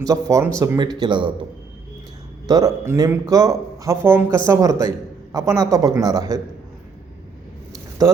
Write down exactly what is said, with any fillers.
तुमचा form submit केला जातो. तर नेमकं हा फॉर्म कसा भरता येईल आपण आता बघणार आहेत. तर